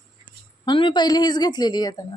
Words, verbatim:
म्हणून मी पहिली हीच घेतलेली येताना.